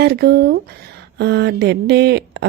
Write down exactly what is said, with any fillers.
ಎಲ್ಲರಿಗೂ ನೆನ್ನೆ